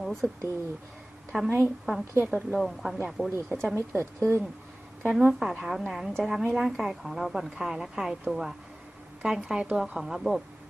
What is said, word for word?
รู้สึกดีทำให้ความเครียดลดลงความอยากบุหรี่ก็จะไม่เกิดขึ้นการนวดฝ่าเท้านั้นจะทำให้ร่างกายของเราผ่อนคลายและคลายตัวการคลายตัวของระบบ